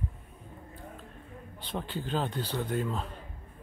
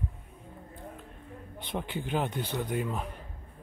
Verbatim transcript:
Svaki grad izgleda ima